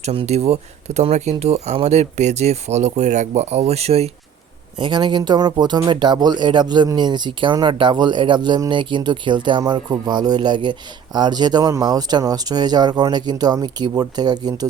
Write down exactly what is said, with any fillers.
দিব। তো তোমরা কিন্তু আমাদের পেজে ফলো করে রাখবা অবশ্যই। এখানে কিন্তু আমরা প্রথমে ডাবল এডাব্লিউএম নিয়ে নিয়েছি, কেননা ডাবল এডাব্লিউএম নিয়ে কিন্তু খেলতে আমার খুব ভালোই লাগে। আর যেহেতু আমার মাউসটা নষ্ট হয়ে যাওয়ার কারণে কিন্তু আমি কিবোর্ড থেকে কিন্তু